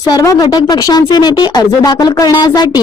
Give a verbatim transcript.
सर्व घटक पक्षांचे नेते अर्ज दाखल करण्यासाठी